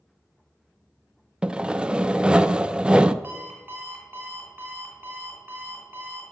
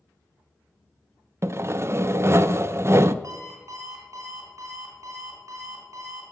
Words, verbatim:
(no speech)